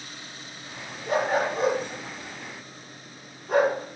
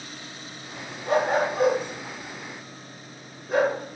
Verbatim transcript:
(no speech)